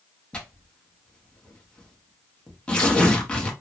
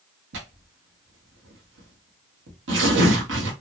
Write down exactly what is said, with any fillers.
(no speech)